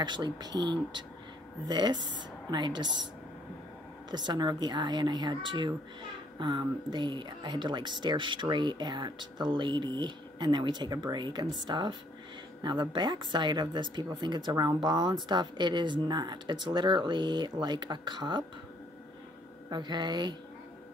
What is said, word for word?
actually paint this, and I just the center of the eye, and I had to um, they I had to like stare straight at the lady, and then we take a break and stuff. Now the back side of this, people think it's a round ball and stuff. It is not. It's literally like a cup. Okay,